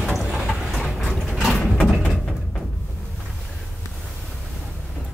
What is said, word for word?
(no speech)